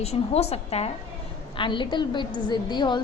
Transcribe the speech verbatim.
हो सकता है, and little bit ziddy also